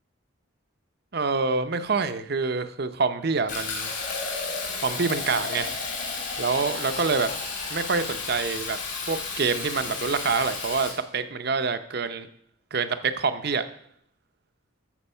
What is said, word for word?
เออไม่ค่อยคือคือคอมพี่อ่ะมันคอมพี่มันกากไงแล้วแล้วก็เลยแบบไม่ค่อยสนใจแบบพวกเกมที่มันแบบลดราคาเท่าไหร่เพราะว่าสเปคมันก็จะเกินเกินสเปคคอมพี่อ่ะ